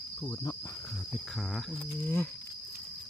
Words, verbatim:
ปูดเนาะขาเป็ดขา